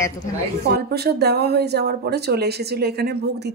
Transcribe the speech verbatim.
ফল প্রসাদ দেওয়া হয়ে যাওয়ার পরে চলে এসেছিল এখানে ভোগ দিতে।